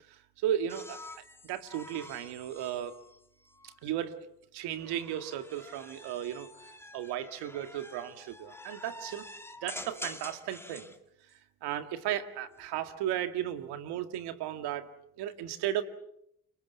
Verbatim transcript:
So you know, uh, that's totally fine. You know, uh, you are changing your circle from uh, you know, a white sugar to brown sugar, and that's, you know, that's the fantastic thing. And if I uh, have to add, you know, one more thing upon that, you know, instead of